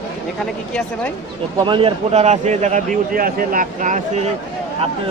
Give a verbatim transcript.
এখানে কি কি আছে ভাই? পমালিয়ার পোটার আছে, জায়গা বিউটি আছে, লাক্কা আছে, আপনার